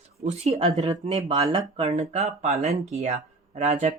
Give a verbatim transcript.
उसी अदरत ने बालक कर्ण का पालन किया। राजा